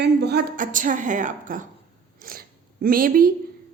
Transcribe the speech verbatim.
Friend बहुत अच्छा है आपका। May be